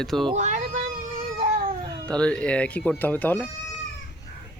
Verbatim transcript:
তো তাহলে কি করতে হবে তাহলে?